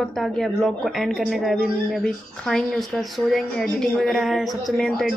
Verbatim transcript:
वक्त आ गया ब्लॉग को एंड करने का। अभी अभी खाएंगे, उसके बाद सो जाएंगे। एडिटिंग वगैरह है, सबसे मेन तो